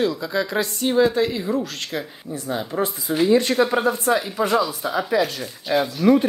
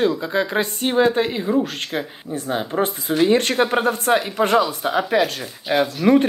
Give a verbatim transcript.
Какая красивая эта игрушечка. Не знаю, просто сувенирчик от продавца. И, пожалуйста, опять же, внутрь